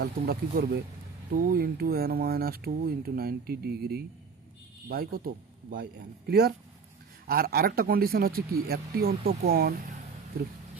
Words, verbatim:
তাহলে তোমরা কী করবে, two into N minus two into ninety degree by কত, বাই এন। ক্লিয়ার। আর আরেকটা কন্ডিশন হচ্ছে কি, একটি অন্তঃকোণ